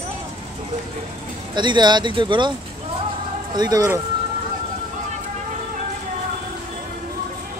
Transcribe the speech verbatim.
এদিক দিয়ে এদিক দিয়ে ঘোরো, এদিক দিয়ে ঘোরো।